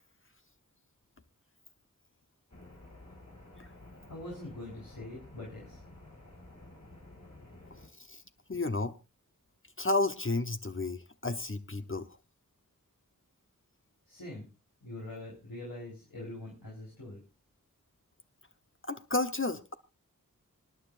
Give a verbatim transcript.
I wasn't going to say it, but yes. You know, travel changes the way I see people. Same. You real- realize everyone has a story. And cultures